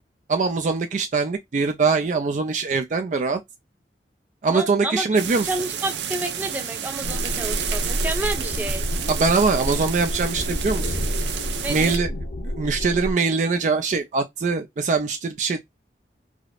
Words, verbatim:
Ama Amazon'daki iş dandik. Diğeri daha iyi. Amazon işi evden ve rahat. Ama, Amazon'daki ama işim ne biliyor musun? Çalışmak demek ne demek? Amazon'da çalışmak. Mükemmel bir şey. Ha, ben ama Amazon'da yapacağım iş ne biliyor musun? Ne? Mail, müşterilerin maillerine cevap şey attığı mesela müşteri bir şey